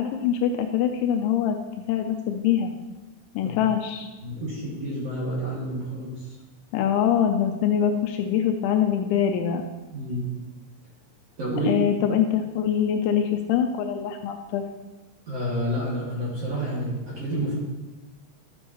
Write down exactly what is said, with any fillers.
ممكن شوية أكلات كده اللي هو تساعد نفسك بيها، ما ينفعش. نخش الجيش بقى الواد يعلم خلاص. اه انت مستني بقى تخش الجيش وتتعلم إجباري بقى. مم. طب قولي. آه طب انت قولي، انت ليك في السمك ولا اللحمة أكتر؟ آه لا، انا انا بصراحه يعني اكلتي المفضله